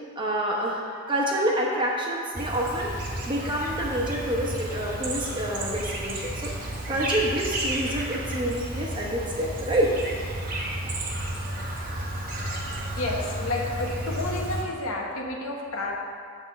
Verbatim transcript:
Uh, cultural attractions, they often become the major tourist uh, tourist uh, destination. So culture gives tourism its uniqueness and its depth, right? Yes, like uh, tourism is the activity of travel